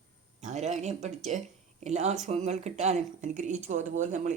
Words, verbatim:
നാരായണീയം പഠിച്ച് എല്ലാ സുഖങ്ങൾ കിട്ടാനും അനുഗ്രഹിച്ചു. അതുപോലെ നമ്മൾ